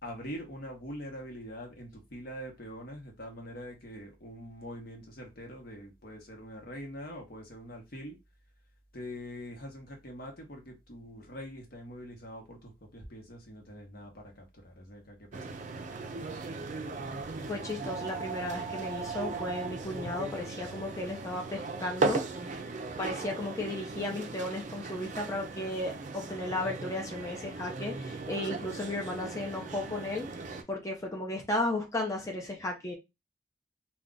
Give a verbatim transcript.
abrir una vulnerabilidad en tu fila de peones de tal manera de que un movimiento certero de, puede ser una reina o puede ser un alfil, te hace un jaque mate porque tu rey está inmovilizado por tus propias piezas y no tenés nada para capturar ese jaque mate. Fue chistoso, la primera vez que me hizo fue mi cuñado, parecía como que él estaba pescando, parecía como que dirigía mis peones con su vista para que obtener la abertura y hacerme ese jaque, e incluso mi hermana se enojó con él porque fue como que estaba buscando hacer ese jaque.